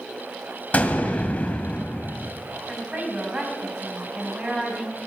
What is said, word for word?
I'm afraid you're right, Betty. And where are the